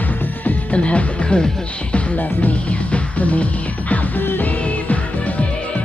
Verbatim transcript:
and have the courage to love me for me. I believe.